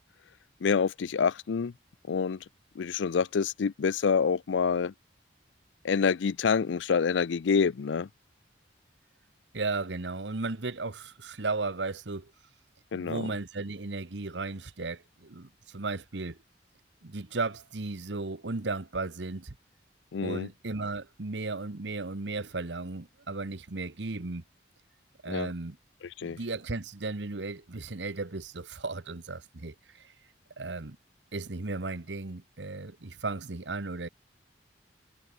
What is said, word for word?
mehr auf dich achten und wie du schon sagtest, die besser auch mal Energie tanken statt Energie geben, ne? Ja, genau. Und man wird auch sch schlauer, weißt du, wo Genau. man seine Energie reinsteckt. Äh, zum Beispiel die Jobs, die so undankbar sind Mhm. und immer mehr und mehr und mehr verlangen, aber nicht mehr geben, Ja, ähm, die richtig. erkennst du dann, wenn du äl bisschen älter bist, sofort und sagst: „Ne, ähm, ist nicht mehr mein Ding. Äh, ich fange es nicht an oder“